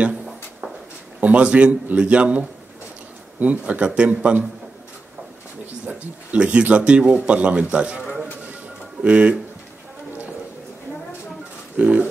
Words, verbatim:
o más bien le llamo un Acatempan legislativo, legislativo parlamentario. Eh, eh,